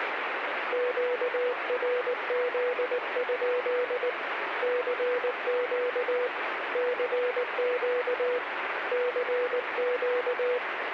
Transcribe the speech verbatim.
(no speech)